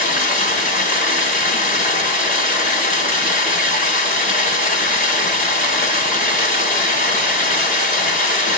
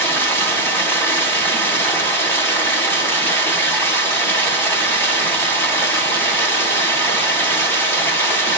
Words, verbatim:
(no speech)